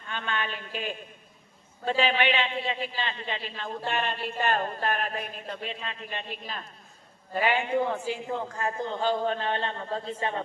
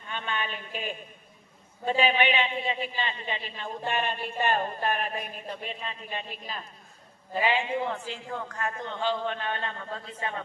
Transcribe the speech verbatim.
આમાં આલીને કે બધા મળ્યા ઠીકા ઠીક ના ઠીકા ઠીક ના ઉતારા દીધા ઉતારા દઈને તો બેઠા ઠીકા ઠીક ના રાંધ્યું સીંધું ખાતું હવ હવ ના ઓલામાં બગીચામાં